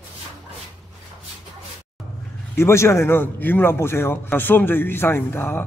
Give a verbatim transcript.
이번 시간에는 유물 한번 보세요. 수험제 유의사항입니다.